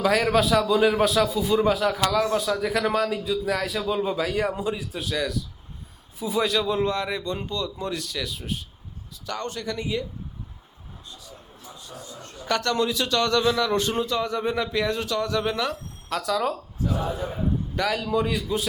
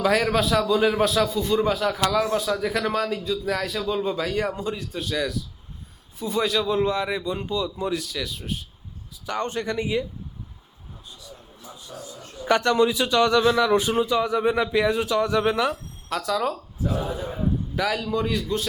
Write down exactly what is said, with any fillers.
ভাইয়ের বাসা, বোনের বাসা, ফুফুর বাসা, খালার বাসা, যেখানে মান ইজ্জত নেই, আইসা বলবো ভাইয়া মরিচ তো শেষ। ফুফু এসে বলবো আরে বোনপোত মরিচ শেষ। চাও সেখানে গিয়ে কাঁচা মরিচও চাওয়া যাবে না, রসুনও চাওয়া যাবে না, পেঁয়াজও চাওয়া যাবে না, আচারও, ডাল মরিচ গোস